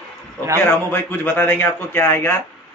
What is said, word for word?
Okay Ramu भाई कुछ बता देंगे आपको क्या आएगा?